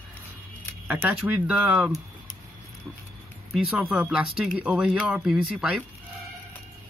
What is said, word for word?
attached with the piece of uh, plastic over here or P V C pipe.